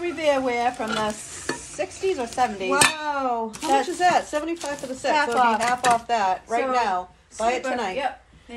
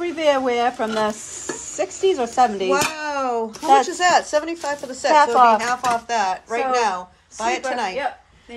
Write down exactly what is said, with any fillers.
Wear from the sixties or seventies. Wow. How That's much is that? seventy-five for the set. So it'll be half off that right so, now. Buy super, it tonight. Yep.